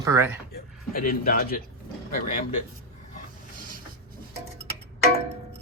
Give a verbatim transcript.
All right. Yep. I didn't dodge it. I rammed it.